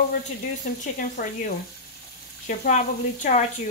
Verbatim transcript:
over to do some chicken for you. She'll probably charge you